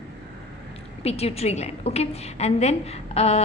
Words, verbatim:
pituitary gland. Okay, and then uh,